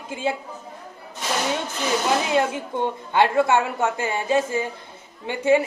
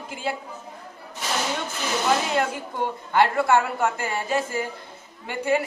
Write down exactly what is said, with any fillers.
क्रिया संयुक्त से बने यौगिक को हाइड्रोकार्बन कहते हैं। जैसे मीथेन